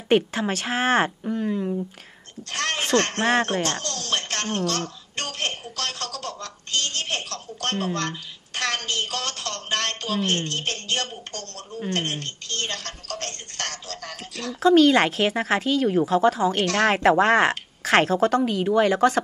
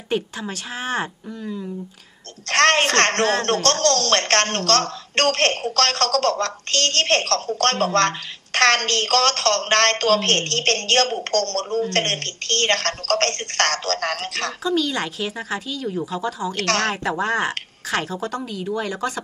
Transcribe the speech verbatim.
ติดธรรมชาติอืมใช่ค่ะหนูหนูก็งงเหมือนกันหนูก็ดูเพจครูก้อยเขาก็บอกว่าที่ที่เพจของครูก้อยบอกว่าทานดีก็ท้องได้ตัวเพจที่เป็นเยื่อบุโพรงมดลูกเจริญผิดที่นะคะหนูก็ไปศึกษาตัวนั้นค่ะก็มีหลายเคสนะคะที่อยู่ๆเขาก็ท้องเองได้แต่ว่าไข่เขาก็ต้องดีด้วยแล้วก็ส